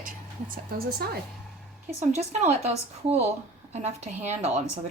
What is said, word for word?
Let's set those aside. Okay, so I'm just gonna let those cool enough to handle, and so they